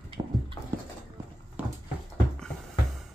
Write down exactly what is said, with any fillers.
(no speech)